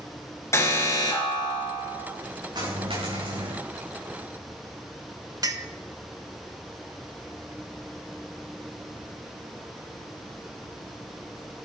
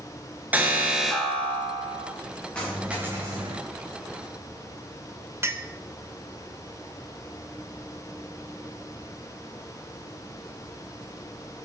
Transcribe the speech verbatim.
(no speech)